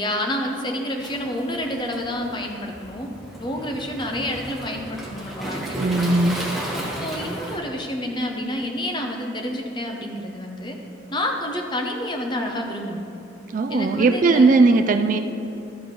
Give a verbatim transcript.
ஆனா வந்து சரிங்கிற விஷயம் நம்ம ஒன்று ரெண்டு தடவை தான் பயன்படுத்தணும். நோங்கிற விஷயம் நிறைய இடத்துல பயன்படுத்தணும். ஸோ இன்னொரு ஒரு விஷயம் என்ன அப்படின்னா, என்னையே நான் வந்து தெரிஞ்சுக்கிட்டேன் அப்படிங்கிறது வந்து, நான் கொஞ்சம் தனிமையை வந்து அழகா விரும்புவேன். ஓ! எனக்கு வந்து எப்ப இந்த இருந்து நீங்க தனிமை